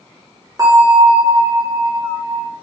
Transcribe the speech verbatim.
(no speech)